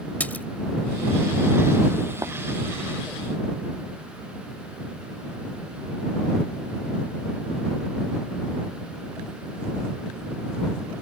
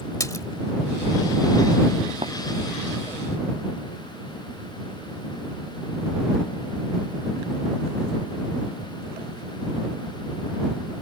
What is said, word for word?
(no speech)